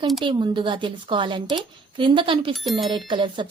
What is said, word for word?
కంటే ముందుగా తెలుసుకోవాలంటే క్రింద కనిపిస్తున్న రెడ్ కలర్